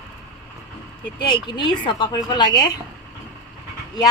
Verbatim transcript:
এতিয়া এইখিনি চফা কৰিব লাগে।